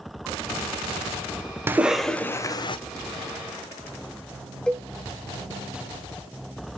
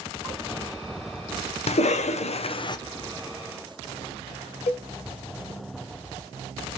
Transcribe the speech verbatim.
(no speech)